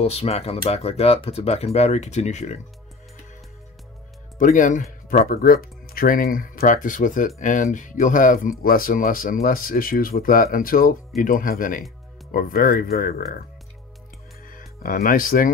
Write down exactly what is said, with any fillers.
A little smack on the back like that, puts it back in battery, continue shooting. But again, proper grip, training, practice with it, and you'll have less and less and less issues with that until you don't have any, or very, very rare. Uh, nice thing